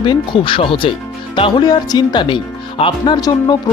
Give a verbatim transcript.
খুব সহজেই। তাহলে আর চিন্তা নেই, আপনার জন্য